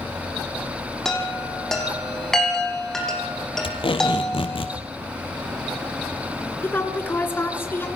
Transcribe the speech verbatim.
You probably corresponds to you.